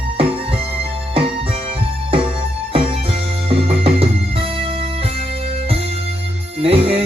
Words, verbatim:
Nay